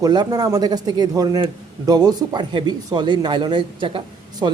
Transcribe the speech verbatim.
করলে আপনারা আমাদের কাছ থেকে এই ধরনের ডবল সুপার হেভি সলিড নাইলনের চাকা